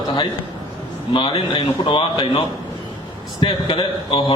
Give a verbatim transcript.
tahay maalin aynu ku dhawaaqayno step kale oo